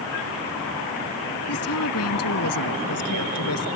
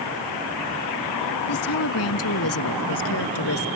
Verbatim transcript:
His telegram to Elizabeth was characteristic.